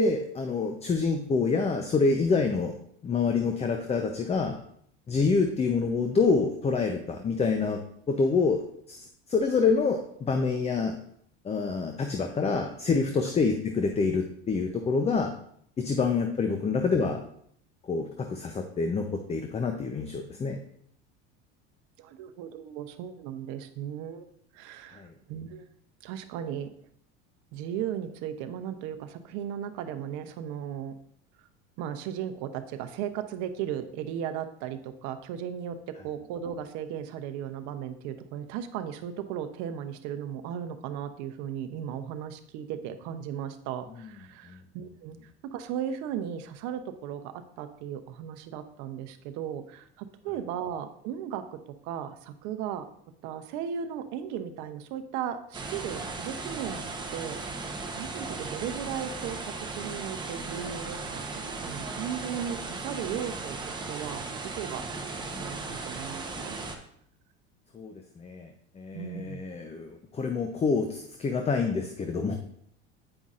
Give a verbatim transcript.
であの主人公やそれ以外の周りのキャラクターたちが自由っていうものをどう捉えるかみたいなことをそれぞれの場面や立場からセリフとして言ってくれているっていうところが一番やっぱり僕の中ではこう深く刺さって残っているかなという印象ですね。なるほど、そうなんですね。はいうん、確かに自由について、まあ、なんというか作品の中でもねその、まあ、主人公たちが生活できるエリアだったりとか巨人によってこう行動が制限されるような場面っていうところに確かにそういうところをテーマにしてるのもあるのかなっていうふうに今お話聞いてて感じました。うん、なんかそういうふうに刺さるところがあったっていうお話だったんですけど、例えば音楽とか作画、また声優の演技みたいなそういったスキル、武器によって何でどれぐらいこう作品によって自分のあの感情に刺さる要素としてはどこがあると思いますか？そうですね、うん、えーこれもこうつけがたいんですけれども